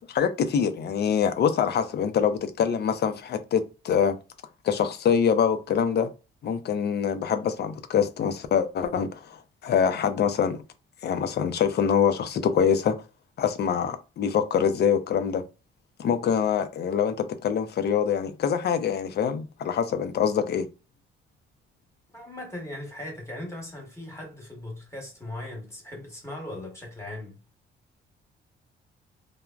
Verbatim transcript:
حاجات كتير، يعني بُص على حسب، أنت لو بتتكلم مثلًا في حتة آه، كشخصية بقى والكلام ده، ممكن باحب أسمع بودكاست مثلًا آآ حد مثلًا يعني مثلًا شايفه إن هو شخصيته كويسة، أسمع بيفكّر إزاي والكلام ده. ممكن آه، لو أنت بتتكلم في رياضة يعني كذا حاجة يعني فاهم، على حسب أنت قصدك إيه. عامة يعني في حياتك، يعني انت مثلا في حد في البودكاست معين بتحب تسمع له ولا بشكل عام؟